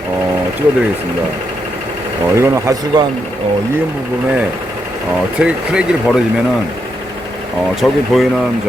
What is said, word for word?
어, 찍어드리겠습니다. 어, 이거는 하수관 어, 이음 부분에 어, 트랙, 트랙이 벌어지면은 어, 저기 보이는